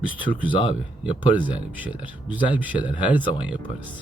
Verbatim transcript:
Biz Türk'üz abi. Yaparız yani bir şeyler. Güzel bir şeyler her zaman yaparız.